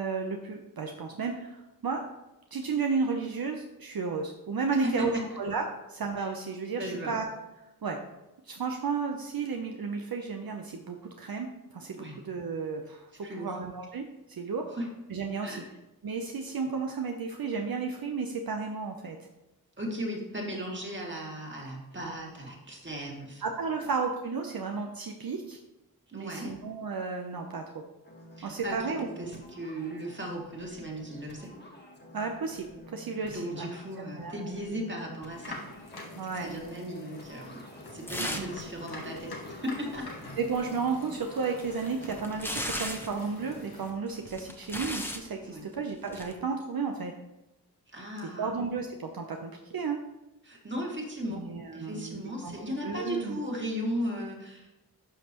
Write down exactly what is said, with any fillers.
Euh, le plus, bah, je pense même, moi, si tu me donnes une religieuse, je suis heureuse. Ou même un hétéro chocolat, ça me va aussi. Je veux dire, je suis pas... Ouais. Franchement, si, les, le millefeuille, j'aime bien, mais c'est beaucoup de crème. Enfin, c'est beaucoup oui. de... Il faut pouvoir le manger, c'est lourd. Oui. Mais j'aime bien aussi. Mais si, si on commence à mettre des fruits, j'aime bien les fruits, mais séparément, en fait. Ok, oui. Pas mélanger à la, à la pâte, à la crème. À part le faro pruneau, c'est vraiment typique. Mais ouais. sinon, euh, non, pas trop. En séparé, ah, parce que le faro pruneau, c'est mamie qui le faisait. Ah, possible, possible aussi. Donc, du coup, euh, t'es biaisé par rapport à ça. Ouais. Ça vient de mamie, donc euh, c'est pas vraiment différent dans ta tête. Mais bon, je me rends compte, surtout avec les années, qu'il y a pas mal de choses qui sont les cordons bleus. Les cordons bleus, c'est classique chez nous, ici, ça n'existe pas. J'ai pas, j'arrive pas à en trouver, en fait. Ah. Les cordons bleus, c'est pourtant pas compliqué, hein. Non, effectivement. Mais, euh, effectivement, il n'y en a pas du tout au rayon... Euh,